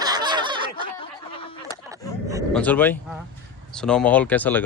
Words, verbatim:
मंसूर भाई, सुनाओ माहौल कैसा लग